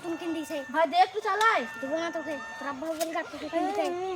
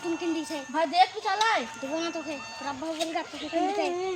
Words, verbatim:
কোন কিন দিছে ভাই দেখ একটু চালাই দেবো না তোকে রাব্বা বলি কাট তোকে কিন দিতে